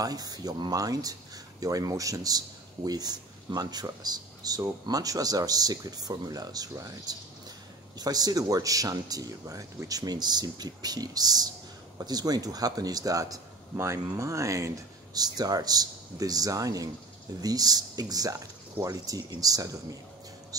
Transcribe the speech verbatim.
life, your mind, your emotions with mantras. So mantras are secret formulas, right? If I say the word Shanti, right, which means simply peace, what is going to happen is that my mind starts designing this exact quality inside of me.